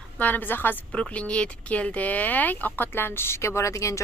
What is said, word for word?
Mana biz hozir Bruklinga yetib keldik. Ovqatlanishga boradigan